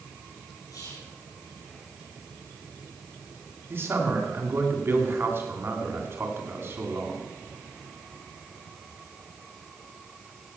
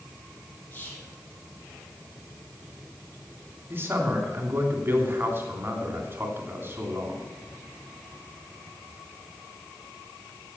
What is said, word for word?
This summer, I'm going to build a house for Mother I've talked about so long.